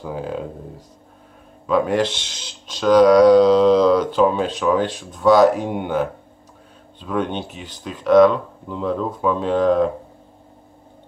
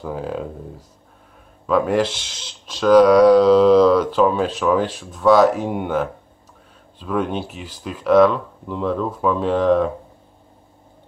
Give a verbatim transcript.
To jest. Mam jeszcze... Co mam jeszcze? Mam jeszcze dwa inne zbrojniki z tych L numerów. Mam je